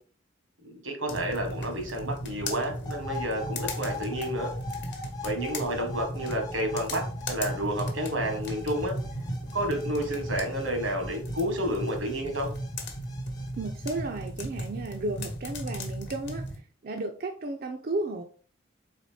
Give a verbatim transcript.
Cái có thể là bọn nó bị săn bắt nhiều quá nên bây giờ cũng ít ngoài tự nhiên nữa. Vậy những loài động vật như là cầy vàng Bắc hay là rùa ngọc trán vàng miền Trung á, có được nuôi sinh sản ở nơi nào để cứu số lượng ngoài tự nhiên hay không? Một số loài chẳng hạn như là rùa ngọc trán vàng miền Trung á, đã được các trung tâm cứu hộ